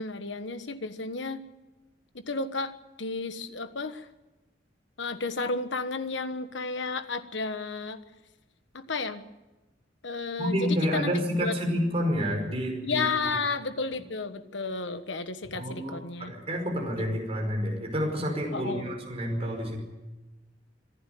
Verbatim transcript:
Lariannya sih biasanya itu loh Kak, di s- apa ada sarung tangan yang kayak ada apa ya? Eh, Ini jadi kayak kita ada nanti sikat buat silikon ya di di ya betul itu betul kayak ada sikat oh silikonnya. kayak aku pernah lihat iklannya deh. Itu terus nanti bulunya Oh, langsung nempel di situ.